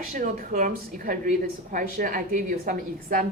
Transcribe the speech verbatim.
Terms, you can read this question. I gave you some examples.